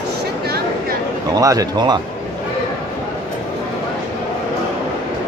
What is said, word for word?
冲了，是冲了。